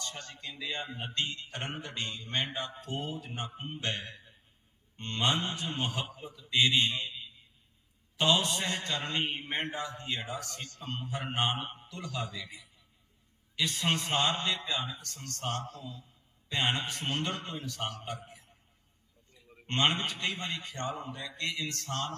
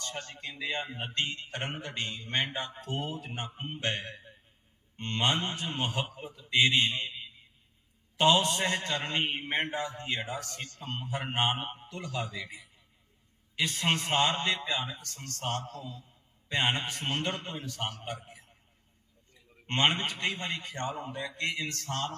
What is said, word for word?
ਪਾਤਸ਼ਾਹ ਜੀ ਕਹਿੰਦੇ ਆ, ਨਦੀ ਤਰੰਗੜੀ ਮਹਿੰਡਾ ਖੋਜ ਨਾ ਕੁੰਭੈ, ਮੰਜ ਮੁਹੱਬਤ ਤੇਰੀ ਤਉ ਸਹਿ ਚਰਣੀ, ਮਹਿੰਡਾ ਹੀ ਅੜਾ ਸੀਤਮ ਹਰ ਨਾਨਕ ਤੁਲਹਾ ਵੇੜੀ। ਇਸ ਸੰਸਾਰ ਦੇ ਭਿਆਨਕ ਸੰਸਾਰ ਤੋਂ, ਭਿਆਨਕ ਸਮੁੰਦਰ ਤੋਂ ਇਨਸਾਨ ਤਰ ਗਿਆ। ਮਨ ਵਿੱਚ ਕਈ ਵਾਰੀ ਖਿਆਲ ਹੁੰਦਾ ਹੈ ਕਿ ਇਨਸਾਨ